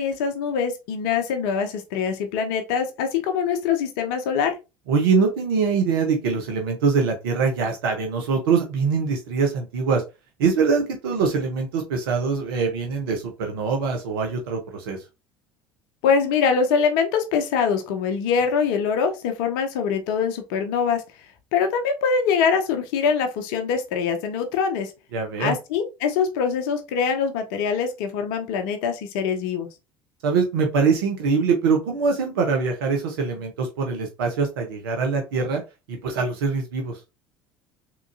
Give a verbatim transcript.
esas nubes y nacen nuevas estrellas y planetas, así como nuestro sistema solar. Oye, no tenía idea de que los elementos de la Tierra ya hasta de nosotros vienen de estrellas antiguas. ¿Es verdad que todos los elementos pesados eh, vienen de supernovas o hay otro proceso? Pues mira, los elementos pesados como el hierro y el oro se forman sobre todo en supernovas, pero también pueden llegar a surgir en la fusión de estrellas de neutrones. Ya veo. Así, esos procesos crean los materiales que forman planetas y seres vivos. Sabes, me parece increíble, pero ¿cómo hacen para viajar esos elementos por el espacio hasta llegar a la Tierra y pues a los seres vivos?